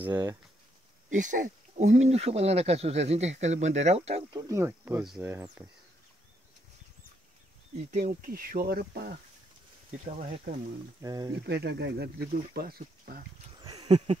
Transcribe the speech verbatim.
É. Isso é, os meninos chupam lá na casa do Zezinho, tem aquele bandeiral, eu trago tudinho. Aí. Pois é, rapaz. E tem um que chora, pá, que tava reclamando. É. E perto da garganta, de um passo, pá.